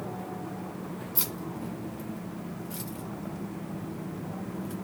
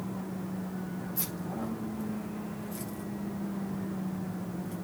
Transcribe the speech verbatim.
(no speech)